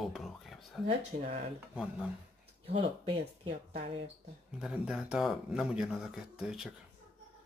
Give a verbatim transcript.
GoPro képzel. Ne csináld. Mondom. Halott pénzt kiadtál érte. De, de hát a, nem ugyanaz a kettő, csak...